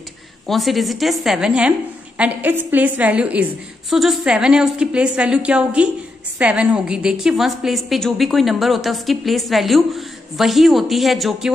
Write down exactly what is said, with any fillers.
कौन सी डिजिट है, सेवन है, and its place value is, सो जो सेवन है उसकी प्लेस वैल्यू क्या होगी, सेवन होगी। देखिए वंस प्लेस पे जो भी कोई नंबर होता है उसकी प्लेस वैल्यू वही होती है जो कि